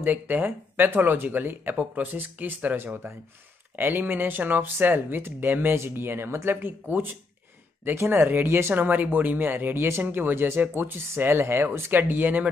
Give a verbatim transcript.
देखते हैं pathologically apoptosis किस तरह से होता है। Elimination of cell with damage DNA, मतलब कि कुछ देखिए ना, रेडिएशन हमारी बॉडी में, रेडिएशन की वजह से कुछ सेल है उसका डीएनए में